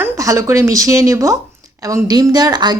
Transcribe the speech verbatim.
ভালো করে মিশিয়ে নেব এবং ডিম দেওয়ার আগে